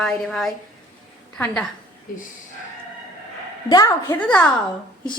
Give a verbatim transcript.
ভাই রে ভাই ঠান্ডা দাও খেতে দাও।